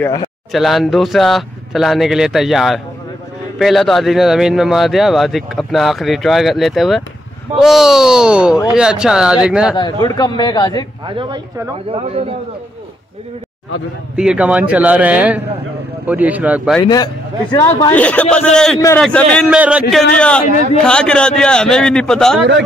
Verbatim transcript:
चालान दूसरा चलाने के लिए तैयार। पहला तो आदि ने जमीन में मार दिया, आदिक अपना आखिरी ट्राई लेते हुए। ओ ये अच्छा आदिक ने, गुड कमबैक आदिक। आ जाओ भाई, चलो। अब तीर कमान चला रहे हैं और ये इशराक भाई ने इशराक भाई ने जमीन में रख के दिया, खा के रह दिया, हमें भी नहीं पता।